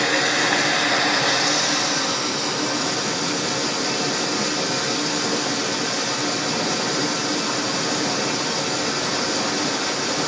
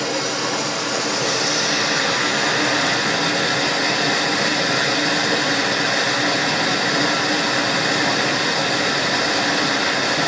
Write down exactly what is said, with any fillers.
(no speech)